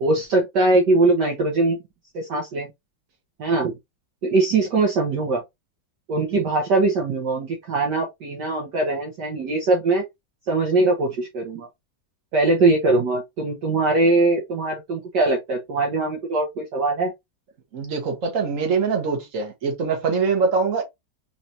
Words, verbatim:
हो सकता है कि वो लोग नाइट्रोजन से सांस लें, है ना। तो इस चीज को मैं समझूंगा, उनकी भाषा भी समझूंगा, उनकी खाना पीना, उनका रहन सहन, ये सब मैं समझने का कोशिश करूंगा। पहले तो ये करूंगा। तुम तुम्हारे तुम्हारे तुमको क्या लगता है, तुम्हारे दिमाग में कुछ और कोई सवाल है? देखो पता है मेरे में ना दो चीजें हैं, एक तो मैं फनी वे में बताऊंगा,